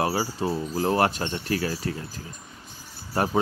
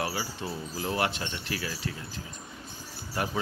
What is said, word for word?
अगर तो बोले वो अच्छा अच्छा ठीक है ठीक है ठीक है। তারপরে